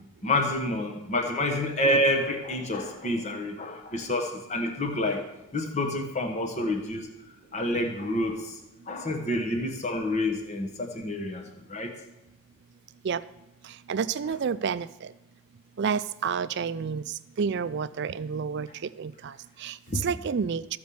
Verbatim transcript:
maximum maximizing every inch of space and re- resources. And it looked like this floating farm also reduced algae growth since they limit sun rays in certain areas, right? Yep. And that's another benefit. Less algae means cleaner water and lower treatment costs. It's like in nature